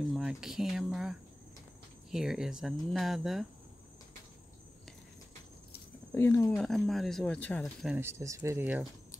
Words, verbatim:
My camera. Here is another. You know what? I might as well try to finish this video.